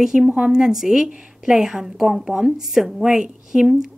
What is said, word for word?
him hom nan si play han kong pom sung wei him